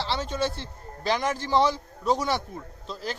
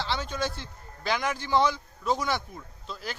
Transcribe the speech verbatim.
আমি চলে এসেছি ব্যানার্জি মহল রঘুনাথপুর। তো